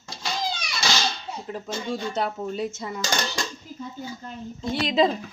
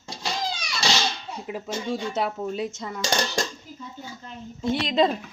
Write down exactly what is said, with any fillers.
इकडं पण दूध तापवलंय छान असं. ही धर